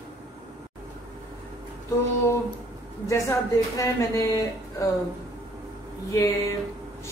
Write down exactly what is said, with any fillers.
तो जैसा आप देख रहे हैं, मैंने ये